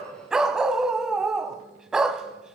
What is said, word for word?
(no speech)